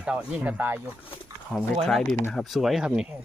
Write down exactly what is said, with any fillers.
เจ้ายิ่งกระตายอยู่หอมคล้ายๆดินนะครับสวยครับนี่